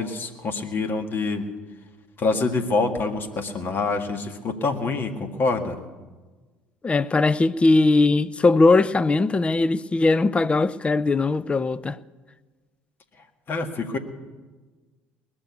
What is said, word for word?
Eles conseguiram de trazer de volta alguns personagens e ficou tão ruim, concorda? É, parece que sobrou orçamento, né? E eles quiseram pagar os caras de novo pra voltar. É, ficou